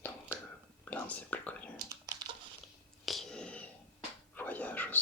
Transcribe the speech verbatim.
Donc euh, l'un de ses plus connus, qui est Voyage au